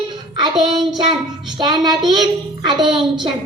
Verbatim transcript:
attention. Standard is attention.